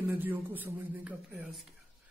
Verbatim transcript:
नदियों को समझने का प्रयास किया।